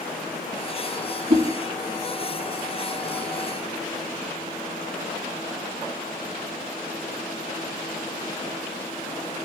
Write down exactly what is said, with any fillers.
(no speech)